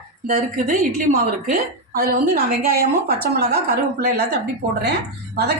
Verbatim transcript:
இந்த இருக்குது இட்லி மாவு இருக்குது. அதில் வந்து நான் வெங்காயமும் பச்சை மிளகாய் கருவேப்பிலை எல்லாத்தையும் அப்படி போடுறேன். வதக்கி